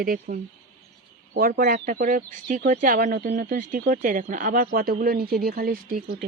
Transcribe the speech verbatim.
দেখুন পরপর একটা করে স্টিক হচ্ছে, আবার নতুন নতুন স্টিক হচ্ছে। দেখুন আবার কতগুলো নিচে দিয়ে খালি স্টিক উঠে